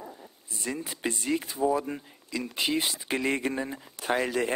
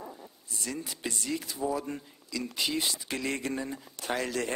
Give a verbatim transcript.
sind besiegt worden im tiefstgelegenen Teil der Erde.